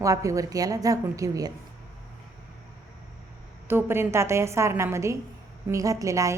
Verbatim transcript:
वाफेवरती याला झाकून ठेवूयात. तोपर्यंत आता या सारणामध्ये मी घातलेला आहे